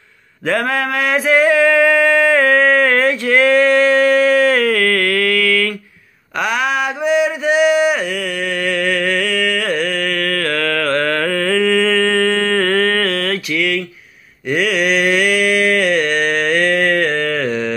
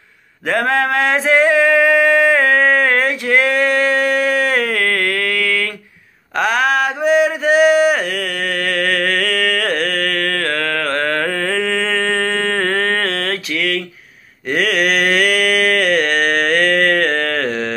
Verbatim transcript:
Dhamma Sejing Agverte Ching